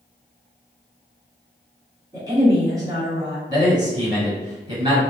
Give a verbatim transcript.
The enemy has not arrived. That is, he amended, if Madame